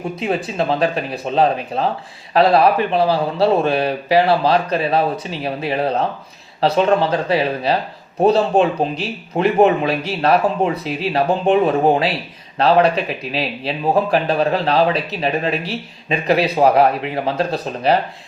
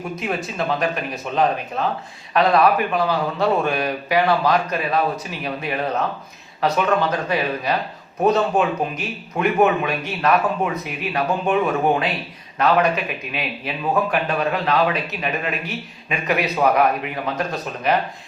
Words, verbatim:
குத்தி வச்சு இந்த மந்திரத்தை நீங்கள் சொல்ல ஆரம்பிக்கலாம். அல்லது ஆப்பிள் பழமாக இருந்தால் ஒரு பேனா மார்க்கர் ஏதாவது வச்சு நீங்கள் வந்து எழுதலாம். நான் சொல்கிற மந்திரத்தை எழுதுங்க. பூதம்போல் பொங்கி புலிபோல் முழங்கி நாகம்போல் சீறி நபம்போல் வருவோனை நாவடக்க கட்டினேன், என் முகம் கண்டவர்கள் நாவடக்கி நடுநடுங்கி நிற்கவே சுவாகா. இப்படிங்கிற மந்திரத்தை சொல்லுங்க.